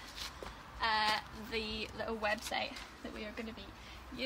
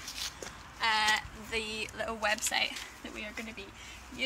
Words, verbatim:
uh, the little website that we are going to be